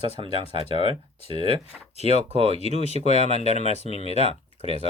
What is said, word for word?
삼 장 사 절, 즉 기어코 이루시고야 만다는 말씀입니다. 그래서